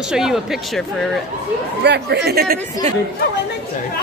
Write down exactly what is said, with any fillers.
I'll show you a picture for reference.